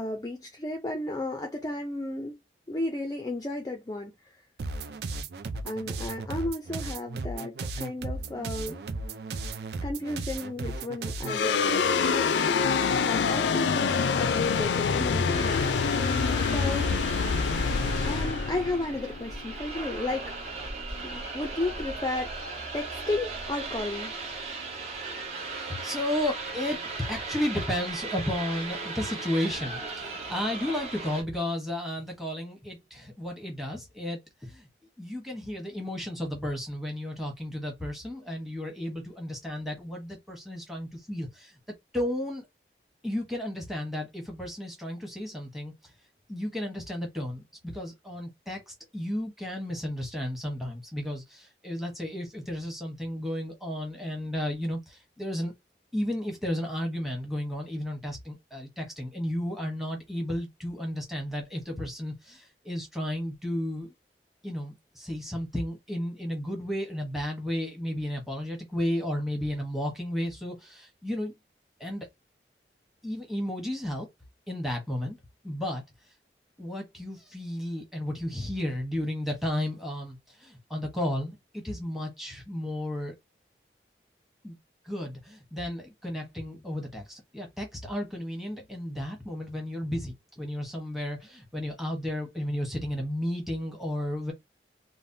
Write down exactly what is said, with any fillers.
a beach trip, and uh, at the time we really enjoyed that one. And I, I'm also have that kind of uh, confusion which one I will pick. And also I will recommend. So um, I have another question for you. Like, would you prefer texting or calling? So it actually depends upon the situation. I do like to call because uh, the calling it what it does it you can hear the emotions of the person when you're talking to that person, and you are able to understand that what that person is trying to feel, the tone. You can understand that if a person is trying to say something, you can understand the tone, because on text you can misunderstand sometimes. Because if, let's say if, if there is something going on, and uh, you know there's an even if there's an argument going on, even on testing uh, texting, and you are not able to understand that if the person is trying to you know say something in in a good way, in a bad way, maybe in an apologetic way, or maybe in a mocking way. So you know and even emojis help in that moment, but what you feel and what you hear during the time um, on the call, it is much more good than connecting over the text. Yeah, text are convenient in that moment when you're busy, when you're somewhere, when you're out there, when you're sitting in a meeting, or